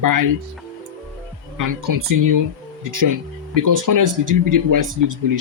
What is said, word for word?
buy and continue the trend. Because honestly, G B P J P Y still looks bullish.